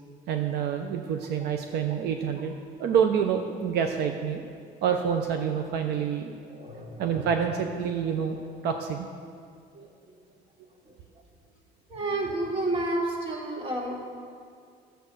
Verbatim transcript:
and uh, it would say I spend eight hundred. Uh, don't you know gaslight me? Our phones are you know finally, I mean financially you know toxic. And Google Maps still um,